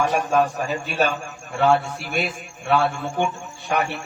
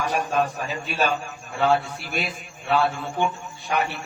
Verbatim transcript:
मालकदास साहेब जी का राज सीवेश राज मुकुट शाही